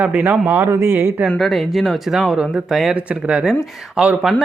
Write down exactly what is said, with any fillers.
அப்படின்னா Maruti eight hundred என்ஜினை வச்சு தான் அவர் வந்து தயாரிச்சிருக்கிறாரு. அவர் பண்ண